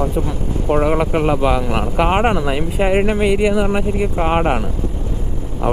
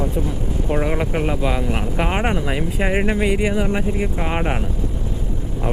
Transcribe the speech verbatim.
കുറച്ച് പുഴകളൊക്കെ ഉള്ള ഭാഗങ്ങളാണ്. കാടാണ് നൈമിഷാരണ്യം ഏരിയ എന്ന് പറഞ്ഞാൽ ശരിക്കും കാടാണ്.